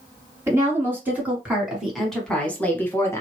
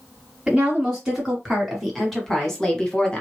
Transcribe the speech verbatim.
But now the most difficult part of the enterprise lay before them.